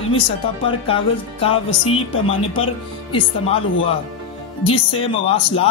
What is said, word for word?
आलमी सतह पर कागज का वसी पैमाने पर इस्तेमाल हुआ, जिससे मवासलात